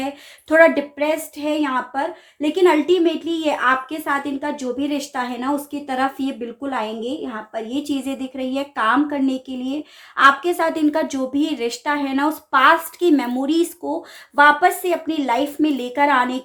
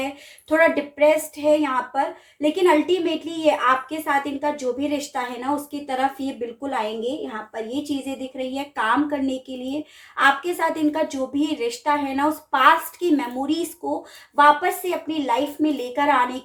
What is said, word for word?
है, थोड़ा डिप्रेस्ड है यहाँ पर, लेकिन अल्टीमेटली ये आपके साथ इनका जो भी रिश्ता है ना उसकी तरफ ये बिल्कुल आएंगे। यहाँ पर ये चीज़ें दिख रही है काम करने के लिए। आपके साथ इनका जो भी रिश्ता है ना उस पास्ट की मेमोरीज को वापस से अपनी लाइफ में लेकर आने